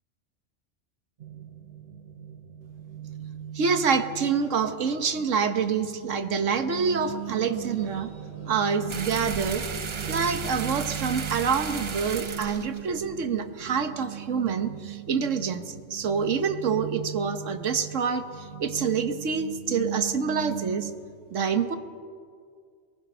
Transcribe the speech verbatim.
Yes, I think of ancient libraries like the Library of Alexandria is gathered like uh, works from around the world and represent the height of human intelligence. So even though it was uh, destroyed, its legacy still uh, symbolizes the importance